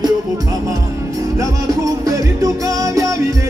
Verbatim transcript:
Yo mama, la bakupe riduka bya bine